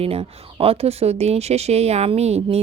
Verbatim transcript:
না, অথচ দিন শেষে আমি